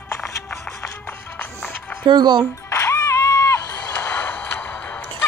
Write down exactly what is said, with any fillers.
Here we go.